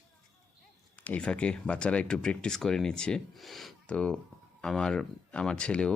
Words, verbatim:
এই ফাঁকে বাচ্চারা একটু প্র্যাকটিস করে নিচ্ছে। তো আমার আমার ছেলেও